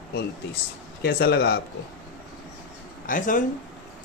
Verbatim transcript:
उनतीस। कैसा लगा आपको? आया समझ में?